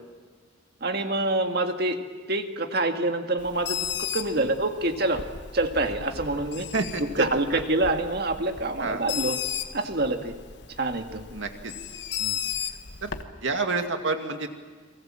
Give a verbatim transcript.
आणि मग माझं ते ते कथा ऐकल्यानंतर मग माझं दुःख कमी झालं. ओके चलो चलता है असं म्हणून मी दुःख हलकं केलं आणि मग आपल्या कामाला हां. लागलो. असं झालं ते. छान एकदम. नक्कीच. हं. तर यावेळेस आपण म्हणजे